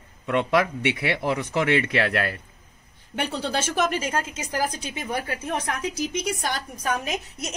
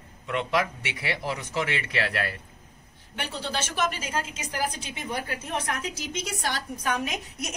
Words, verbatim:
Proper दिखे और उसको रीड किया जाए। बिल्कुल, तो दर्शकों आपने देखा कि किस तरह से टीपी वर्क करती है और साथ ही टीपी के साथ सामने ये